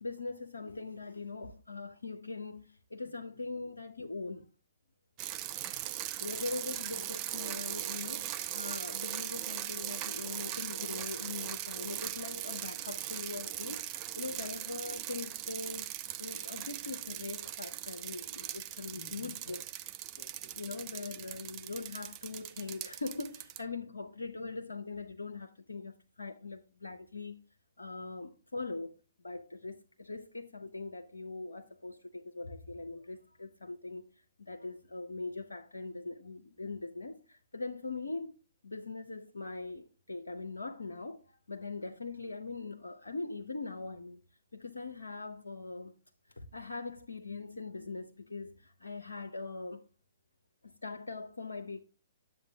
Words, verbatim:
Business is something that you know uh, you can. It is something that you own. Whatever is business you know, yeah, business is something that you own. You can grow in no time. It is like a backup to your thing. You know, whenever things go, you know, obviously it's a great factor. It's a huge growth, you know, where uh, you don't have to think. I mean, corporate world is something that you don't have to think. You have to fi- like, blankly um, follow. But risk risk is something that you are supposed to take. Is what I feel. I mean, risk is something that is a major factor in business. In business, but then for me, business is my take. I mean, not now, but then definitely. I mean, uh, I mean, even now. I mean, because I have. Uh, I have experience in business because I had a startup for my baby.